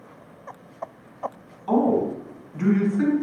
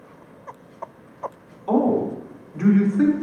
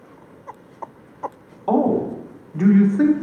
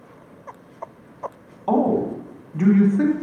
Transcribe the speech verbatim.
Oh, do you think